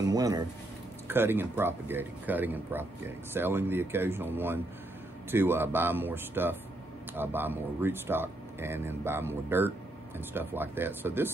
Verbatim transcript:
In winter, cutting and propagating, cutting and propagating, selling the occasional one to uh, buy more stuff, uh, buy more rootstock, and then buy more dirt and stuff like that. So this